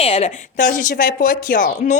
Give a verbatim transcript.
Então, a gente vai pôr aqui, ó, no